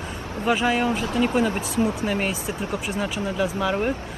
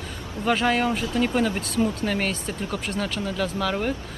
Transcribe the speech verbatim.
uważają, że to nie powinno być smutne miejsce tylko przeznaczone dla zmarłych,